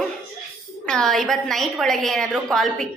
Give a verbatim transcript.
ಇವತ್ತು ನೈಟ್ ಒಳಗೆ ಏನಾದರೂ ಕಾಲ್ ಪಿಕ್